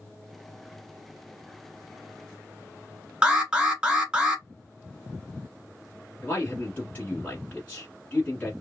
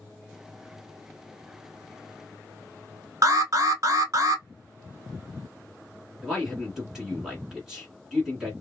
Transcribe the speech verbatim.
If I hadn't talked to you like bitch, do you think I'd